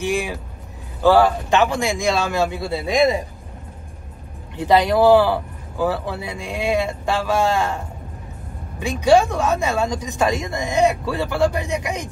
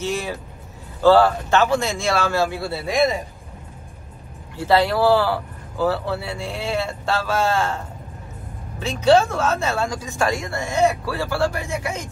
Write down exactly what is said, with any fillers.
E ó, tava o neném lá, meu amigo neném, né? E daí o, o, o neném tava brincando lá, né? Lá no cristalino, é, cuida pra não perder a caída.